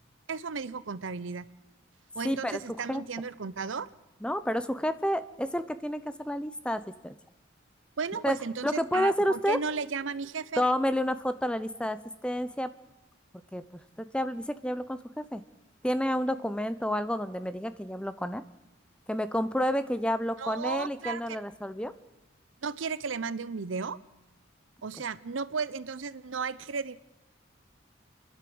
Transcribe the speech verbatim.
Eso me dijo contabilidad. ¿O Sí, pero entonces su está jefe. mintiendo el contador? No, pero su jefe es el que tiene que hacer la lista de asistencia. Bueno, pues Entonces, lo que entonces, puede ah, hacer ¿por qué usted, no le llama a mi jefe? tómele una foto a la lista de asistencia, porque pues usted ya habl- dice que ya habló con su jefe. ¿Tiene un documento o algo donde me diga que ya habló con él? Que me compruebe que ya habló con él No, y que él claro no le que resolvió. no quiere que le mande un video. O Pues sea, no puede, entonces no hay crédito.